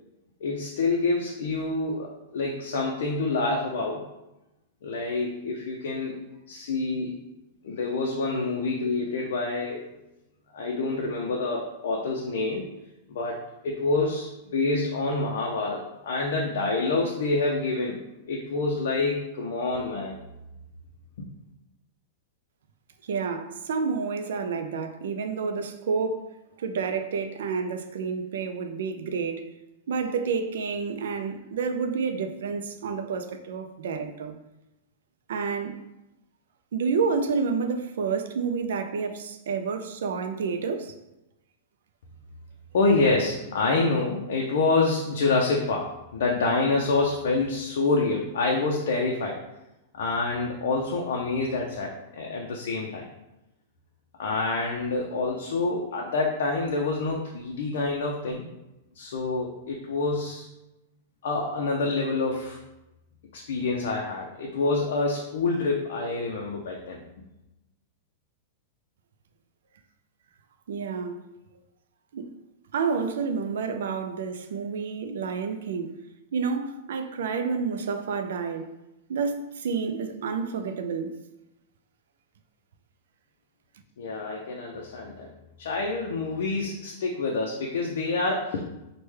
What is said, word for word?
It still gives you uh, like something to laugh about. Like if you can see, there was one movie created by, I don't remember the author's name, but it was based on Mahabharata, and the dialogues they have given, it was like, come on, man. Yeah, some movies are like that, even though the scope to direct it and the screenplay would be great, but the taking and there would be a difference on the perspective of director. And do you also remember the first movie that we have s- ever saw in theaters? Oh yes, I know. It was Jurassic Park. The dinosaurs felt so real. I was terrified and also amazed at that at the same time. And also at that time there was no three D kind of thing, so it was uh, another level of experience I had. It was a school trip, I remember back then. Yeah. I also remember about this movie Lion King. You know, I cried when Mustafa died. The scene is unforgettable. Yeah, I can understand that. Childhood movies stick with us because they are